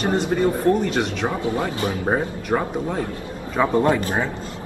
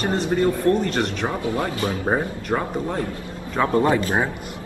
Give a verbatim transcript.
Watching this video fully, just drop a like button, bruh. Drop the like. Drop a like, bruh.